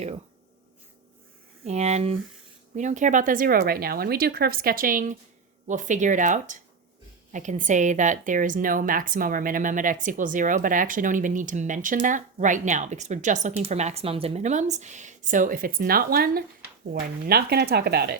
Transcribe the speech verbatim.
And we don't care about the zero right now. When we do curve sketching, we'll figure it out. I can say that there is no maximum or minimum at x equals zero, but I actually don't even need to mention that right now because we're just looking for maximums and minimums. So if it's not one, we're not going to talk about it.